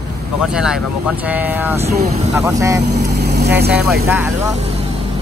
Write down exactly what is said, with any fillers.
một con xe này và một con xe su à con xe xe xe bảy tạ nữa.